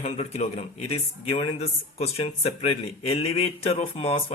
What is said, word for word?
one hundred kilogram. It is given in this question separately. Elevator of mass